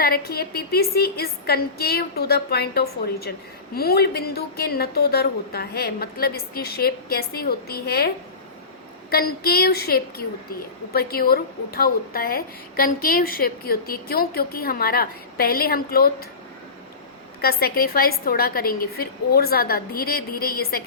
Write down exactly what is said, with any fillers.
रखी है PPC is concave to the point of origin, मूल बिंदु के नतोदर होता है, मतलब इसकी शेप कैसी होती है, कनकेव शेप की होती है, ऊपर की ओर उठा होता है, कनकेव शेप की होती है। क्यों? क्योंकि हमारा पहले हम क्लॉथ का सेक्रीफाइस थोड़ा करेंगे, फिर और ज्यादा धीरे धीरे ये